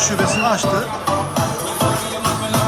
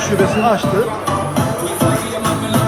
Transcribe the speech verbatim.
şubesini açtı.